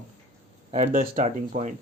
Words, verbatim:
at the starting point.